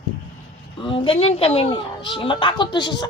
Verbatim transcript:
Mm, ganyan kami ni Hershey. Matakot to siya sa